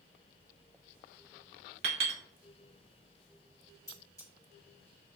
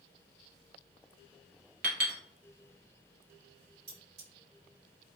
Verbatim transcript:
(no speech)